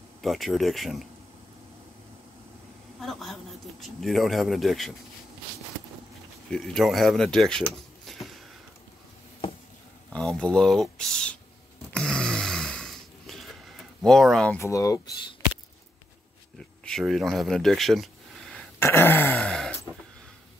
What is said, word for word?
about your addiction. I don't have an addiction. You don't have an addiction. You, you don't have an addiction. Envelopes. More envelopes. You're sure you don't have an addiction?